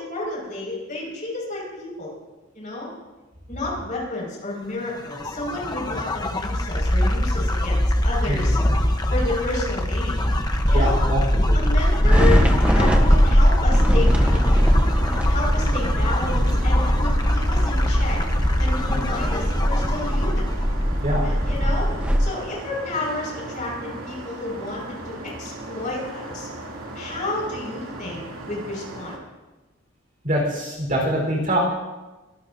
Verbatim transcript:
At the end of the day, they treat us like people, you know, not weapons or miracles. Someone would not abuse us or use us against others for their personal gain. You know, remember help us stay help us stay balanced and keep us in check and remind us that we're still human. Yeah. You know? So if our powers attracted people who wanted to exploit us, how do you think we'd respond? That's definitely tough.